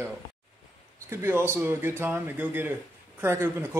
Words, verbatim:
This could be also a good time to go get a crack open a cold